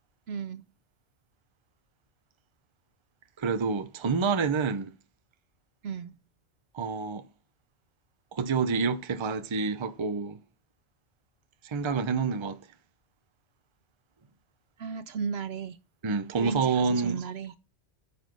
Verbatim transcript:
음, 그래도 전날에는 음, 어, 어디 어디 이렇게 가야지 하고 생각은 해놓는 것 같아요. 아, 전날에. 음, 여행지 가서 동선, 전날에.